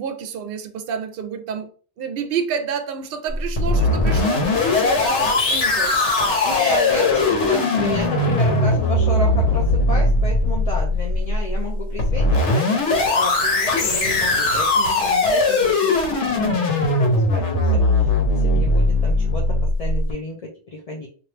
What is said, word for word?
Глубокий сон, если постоянно кто будет там бибикать, да, там что-то пришло, что-то пришло. Я, например, даже по шорохам просыпаюсь, поэтому да, для меня я могу при свете. Если мне будет там чего-то постоянно трелинкать и приходить.